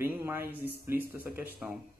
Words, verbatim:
bem mais explícito essa questão.